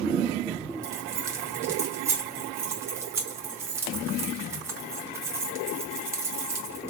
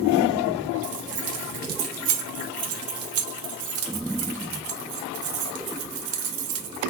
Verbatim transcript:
(no speech)